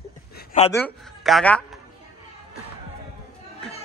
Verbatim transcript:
Satu, kakak.